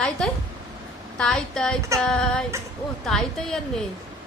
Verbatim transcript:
তাই তাই তাই তাই তাই ও তাই তাই আর নেই।